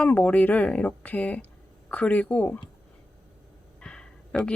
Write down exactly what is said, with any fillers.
머리를 이렇게 그리고 여기